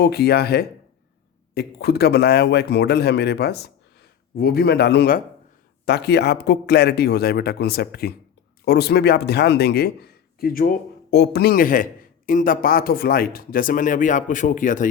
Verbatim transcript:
वो किया है, एक खुद का बनाया हुआ एक मॉडल है मेरे पास, वो भी मैं डालूँगा ताकि आपको क्लैरिटी हो जाए बेटा कॉन्सेप्ट की। और उसमें भी आप ध्यान देंगे कि जो ओपनिंग है in the path of light, जैसे मैंने अभी आपको शो किया था